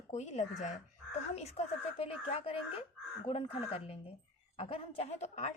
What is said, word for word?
कोई लग जाए। तो हम इसका सबसे पहले क्या करेंगे, गुणनखंड कर लेंगे। अगर हम चाहें तो आठ